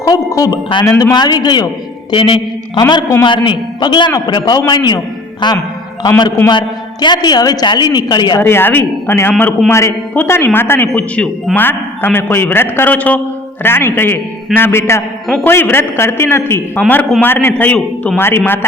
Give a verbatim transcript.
ખૂબ ખૂબ આનંદમાં આવી ગયો. તેને અમરકુમારની પગલાંનો પ્રભાવ માન્યો. આમ અમરકુમાર ત્યાંથી હવે ચાલી નીકળ્યા. ઘરે આવી અને અમરકુમારે પોતાની માતાને પૂછ્યું, માં, તમે કોઈ વ્રત કરો છો? રાણી કહે, ના બેટા, હું કોઈ વ્રત કરતી નથી. અમરકુમારને થયું તો મારી માતા